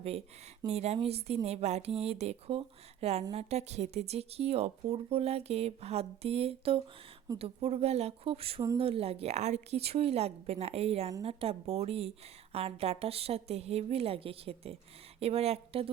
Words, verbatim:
নিরামিষ দিনে বানিয়ে দেখো, রান্নাটা খেতে যে কি অপূর্ব লাগে। ভাত দিয়ে তো দুপুরবেলা খুব সুন্দর লাগে, আর কিছুই লাগবে না। এই রান্নাটা বড়ি আর ডাঁটার সাথে হেভি লাগে খেতে। এবার একটা